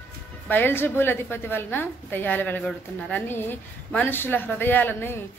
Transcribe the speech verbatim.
బయల్జెబూల్ అధిపతి వలన దయ్యాలు వెలగొడుతున్నారు అని మనుషుల హృదయాలని